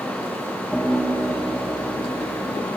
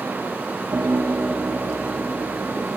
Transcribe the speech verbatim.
(no speech)